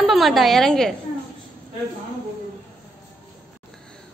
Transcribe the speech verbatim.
நம்ப மாட்டா இறங்கு.